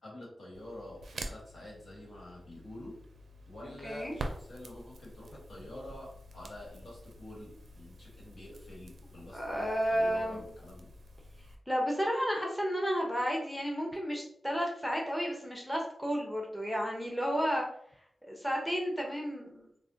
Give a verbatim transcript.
قبل الطياره ثلاث ساعات زي ما بيقولوا، ولا الشخصيه اللي ممكن تروح الطياره على اللاست كول التشيك ان بيقفل واللاست الطياره والكلام ده؟ لا بصراحة انا حاسة ان انا هبقى عادي، يعني ممكن مش ثلاث ساعات قوي بس مش لاست كول برضو، يعني اللي هو ساعتين تمام.